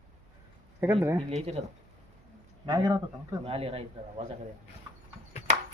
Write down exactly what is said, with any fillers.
ಯಾಕಂದ್ರೆ ಮ್ಯಾಲೆ ಇರತ್ತ ಮ್ಯಾಲೆ ಇರ ಹೊಸ ಕಡೆ